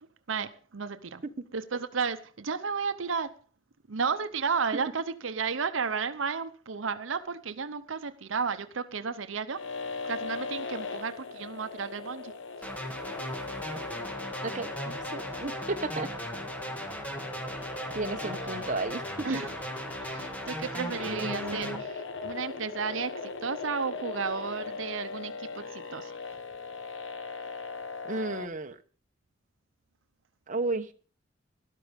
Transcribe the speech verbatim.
Mae, no se tiró. Después otra vez, ya me voy a tirar. No se tiraba, ella casi que ya iba a agarrar al mae a empujarla porque ella nunca se tiraba. Yo creo que esa sería yo. Que al final me tienen que empujar porque yo no me voy a tirar del bungee. Ok, sí. Tienes un punto ahí. ¿Tú qué preferirías ser? ¿Una empresaria exitosa o jugador de algún equipo exitoso? Mm, uy,